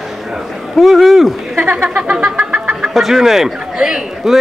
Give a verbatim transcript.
Woohoo! What's your name? Lee. Lee.